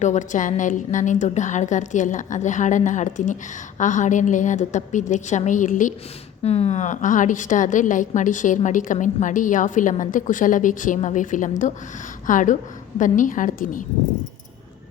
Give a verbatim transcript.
To our channel. ನಾನೇನು ದೊಡ್ಡ ಹಾಡುಗಾರ್ತಿ ಅಲ್ಲ, ಆದರೆ ಹಾಡನ್ನು ಹಾಡ್ತೀನಿ. ಆ ಹಾಡಿನಲ್ಲಿ ಏನಾದರೂ ತಪ್ಪಿದರೆ ಕ್ಷಮೆ ಇರಲಿ. ಆ ಹಾಡು ಇಷ್ಟ ಆದರೆ ಲೈಕ್ ಮಾಡಿ, ಶೇರ್ ಮಾಡಿ, ಕಮೆಂಟ್ ಮಾಡಿ. ಯಾವ ಫಿಲಮ್ ಅಂದರೆ ಕುಶಲವೇ ಕ್ಷೇಮವೇ ಫಿಲಮ್ದು ಹಾಡು. ಬನ್ನಿ ಹಾಡ್ತೀನಿ.